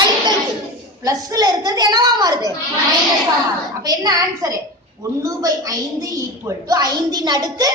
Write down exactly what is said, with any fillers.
பிளஸ்ல இருக்கிறது என்னவா மாறுது மைனஸா மாறுது அப்ப என்ன ஆன்சர் ஒன்று பை ஐந்து ஈக்குவல் டு ஐந்தின் அடுக்கு